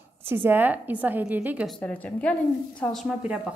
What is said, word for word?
sizə izah eləyə-eləyə göstərəcəm. Gəlin çalışma birə baxaq.